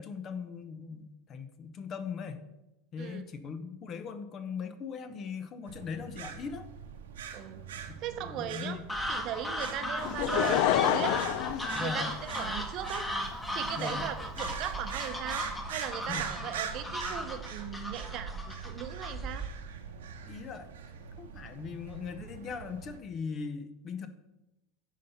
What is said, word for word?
trung tâm thành trung tâm ấy, thế Ừm. chỉ có khu đấy, còn còn mấy khu em thì không có chuyện đấy đâu chị ạ, ít lắm. Ừ. Thế xong rồi nhá, chị thấy người ta đeo ba lô người ta sẽ ở đằng trước á, thì cái đấy là trộm cắp à hay sao? Hay là người ta bảo vệ ở cái, cái khu vực nhạy cảm của phụ nữ hay sao? Ý là không phải vì mọi người đeo đằng trước thì bình thường